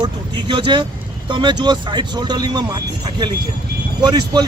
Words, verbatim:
તૂટી ગયો છે. તમે જુઓ સાઈડ શોલ્ડરિંગમાં માટી નાખેલી છે. કોરિસ્પોલ